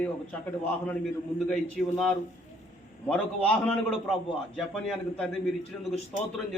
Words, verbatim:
ఒక చక్కటి వాహనాన్ని మీరు ముందుగా ఇచ్చి ఉన్నారు. మరొక వాహనాన్ని కూడా ప్రభువా జపనీయానికి తండ్రి మీరు ఇచ్చినందుకు స్తోత్రం.